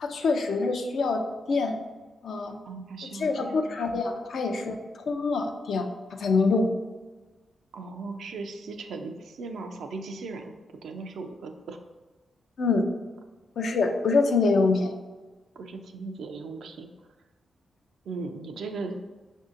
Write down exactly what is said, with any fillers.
它确实是需要电，呃，哦，它需要即使它不电。插电，它也是充了电它才能用。哦，是吸尘器吗？扫地机器人？不对，那是五个字。嗯，不是，不是清洁用品。不是清洁用品。嗯，你这个